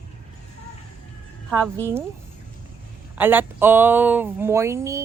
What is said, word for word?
having a lot of morning